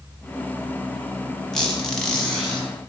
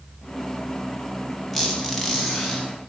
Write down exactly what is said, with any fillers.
(no speech)